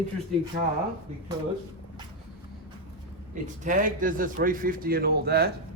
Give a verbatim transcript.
Interesting car because it's tagged as a three fifty and all that,